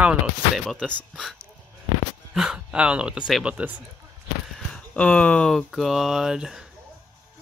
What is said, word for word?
I don't know what to say about this. I don't know what to say about this. Oh god.